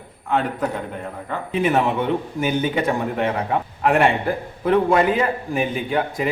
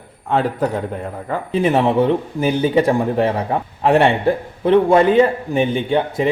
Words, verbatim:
അടുത്ത കറി തയ്യാറാക്കാം. ഇനി നമുക്കൊരു നെല്ലിക്ക ചമ്മന്തി തയ്യാറാക്കാം. അതിനായിട്ട് ഒരു വലിയ നെല്ലിക്ക ചെറിയ